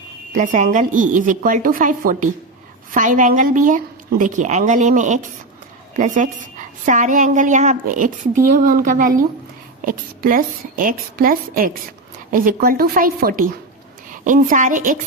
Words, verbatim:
Plus angle E is equal to five forty. Five angle भी है, देखिए angle A में एक्स प्लस एक्स, सारे एंगल यहाँ एक्स दिए हुए उनका value x plus x plus x is equal to five forty. इन सारे एक्स